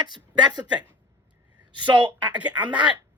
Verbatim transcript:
That's, that's the thing. So I, I'm not